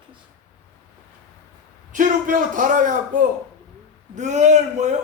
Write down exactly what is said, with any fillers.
주름뼈가 달아갖고 늘 뭐요?